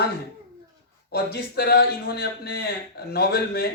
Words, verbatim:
है। और जिस तरह इन्होंने अपने नॉवेल में